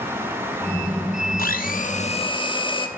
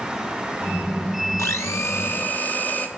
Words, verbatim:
(no speech)